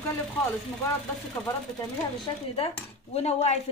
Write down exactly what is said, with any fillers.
مكلف خالص، مجرد بس كفرات بتعملها بالشكل ده ونوعي في